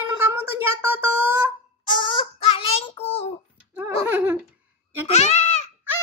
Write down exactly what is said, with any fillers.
Kamu tuh jatuh tuh. Uh, kalengku. Yang kedua.